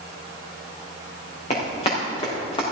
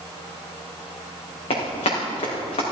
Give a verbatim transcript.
(no speech)